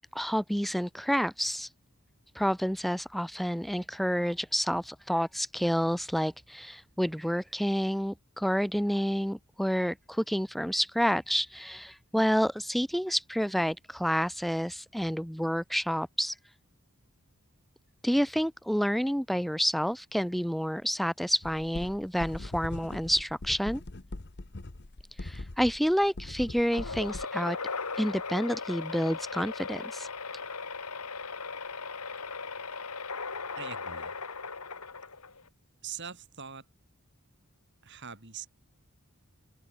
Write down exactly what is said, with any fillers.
Hobbies and crafts. Provinces often encourage self taught skills like woodworking, gardening, or cooking from scratch, while cities provide classes and workshops. Do you think learning by yourself can be more satisfying than formal instruction? I feel like figuring things out independently builds confidence. I agree. Self taught hobbies